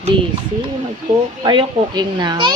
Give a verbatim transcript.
Busy. Mag-cook. Are you cooking now?